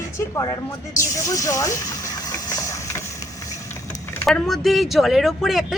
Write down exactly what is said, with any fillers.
দিচ্ছি, কড়ার মধ্যে দিয়ে দেবো জল। তার মধ্যে এই জলের ওপরে একটা